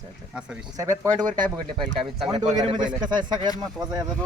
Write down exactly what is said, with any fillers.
असा विषय. सगळ्यात पॉईंट वर काय बघितले पाहिजे? काय सगळ्यात महत्वाचा